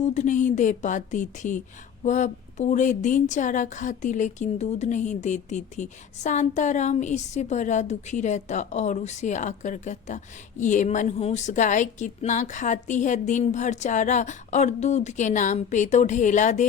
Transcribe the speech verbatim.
दूध नहीं दे पाती थी। वह पूरे दिन चारा खाती लेकिन दूध नहीं देती थी। शांताराम इससे बड़ा दुखी रहता और उसे आकर कहता, ये मनहूस गाय कितना खाती है दिन भर चारा और दूध के नाम पे तो ढेला दे